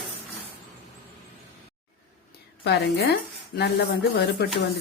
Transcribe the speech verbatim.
பாருங்க நல்லா வந்து வறுபட்டு வந்து